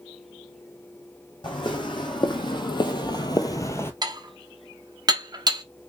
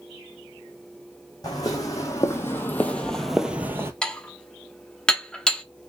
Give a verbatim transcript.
(no speech)